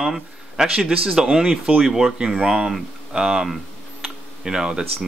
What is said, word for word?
Um, actually, this is the only fully working ROM, um, you know, that's